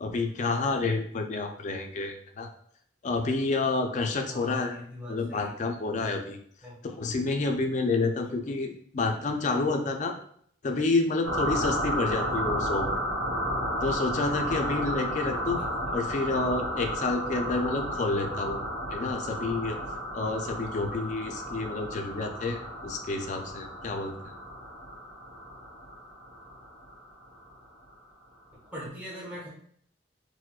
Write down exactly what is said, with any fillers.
अभी क्या रेंट पर में आप रहेंगे, है ना? अभी अ, कंस्ट्रक्ट हो रहा है, मतलब बांधकाम हो रहा है अभी, तो उसी में ही अभी मैं ले लेता हूँ क्योंकि बांधकाम चालू होता ना, तभी मतलब थोड़ी सस्ती पड़ जाती है वो शॉप। तो सोचा था कि अभी लेके रख दूँ और फिर अ, एक साल के अंदर मतलब खोल लेता हूँ, है ना? सभी अ, सभी जो भी इसकी मतलब ज़रूरत है, उसके हिसाब से, क्या बोलते हैं? पड़ती है अगर मैं